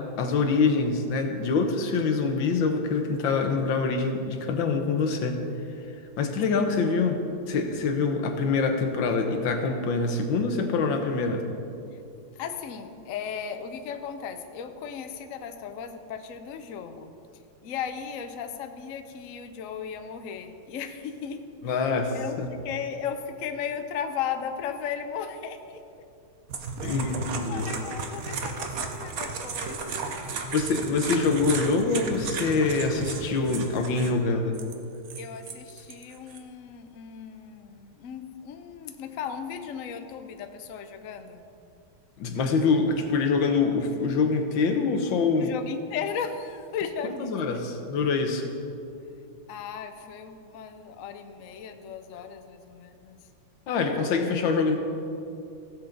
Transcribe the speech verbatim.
as origens, né, de outros filmes zumbis, eu vou querer tentar lembrar a origem de cada um com você. Mas que legal que você viu. Você, você viu a primeira temporada e tá acompanhando a segunda ou você parou na primeira? Assim, é, o que que acontece? Eu conheci The Last of Us a partir do jogo. E aí eu já sabia que o Joe ia morrer. E aí eu Nossa. fiquei, eu fiquei meio travada pra ver ele morrer. Mas eu vou ver se eu consigo ver depois. Você, você jogou o jogo ou você assistiu alguém jogando? Eu assisti um, um, um, um, como é que fala? Um vídeo no YouTube da pessoa jogando. Mas você viu, tipo, ele jogando o, o jogo inteiro ou só O o... jogo inteiro. O jogo Quantas inteiro. horas dura isso? Ah, foi uma hora e meia, duas horas mais ou menos. Ah, ele consegue fechar o jogo